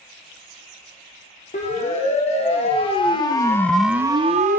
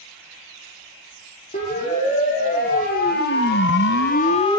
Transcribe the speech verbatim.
(no speech)